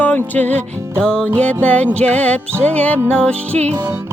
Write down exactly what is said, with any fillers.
kończy, to nie będzie przyjemności.